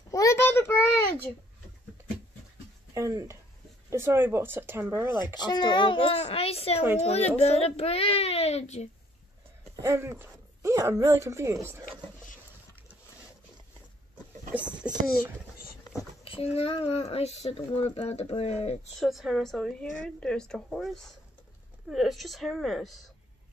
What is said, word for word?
What about the bridge? And it's already about September, like so after August. I said, what about a bridge? And yeah, I'm really confused. It's, it's in Chanel, I said, what about the bridge? So it's Hermes over here. There's the horse. There's just Hermes.